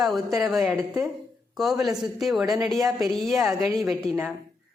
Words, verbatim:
உத்தரவை அடுத்து கோவிலை சுற்றி உடனடியாக பெரிய அகழி வெட்டினான்.